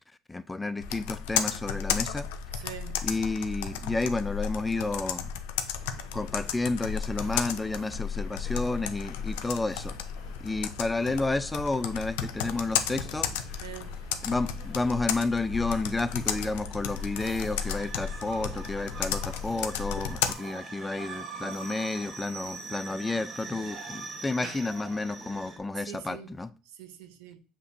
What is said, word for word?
en poner distintos temas sobre la mesa. Sí. Y, y ahí bueno, lo hemos ido compartiendo, yo se lo mando, ella me hace observaciones y, y todo eso. Y paralelo a eso, una vez que tenemos los textos, vamos armando el guión gráfico, digamos, con los videos, que va a ir tal foto, que va a ir tal otra foto, aquí, aquí va a ir plano medio, plano, plano abierto. Tú te imaginas más o menos cómo, cómo es sí, esa sí. parte, ¿no? Sí, sí, sí.